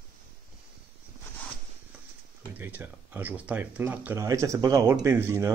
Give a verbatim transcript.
Uite aici, ajustai flacăra, aici se băga ori benzină,